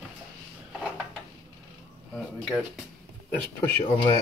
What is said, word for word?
There we go. Let's push it on there.